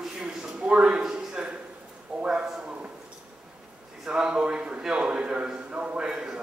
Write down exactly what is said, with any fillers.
she was supporting, and she said, oh, absolutely. She said, I'm voting for Hillary. There's no way that